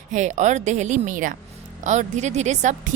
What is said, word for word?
है और दहली मीरा और धीरे धीरे सब